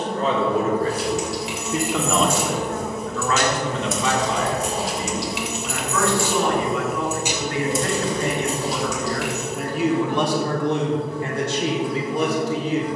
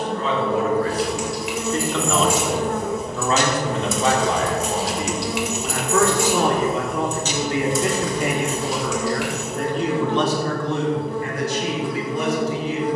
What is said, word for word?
by the water bridge. Please come down to it and arrive them in a black light. When I first saw you, I thought that you would be a fit companion for her here, that you would lessen her gloom, and that she would be pleasant to you.